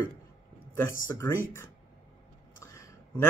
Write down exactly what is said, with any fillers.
That's the Greek. Now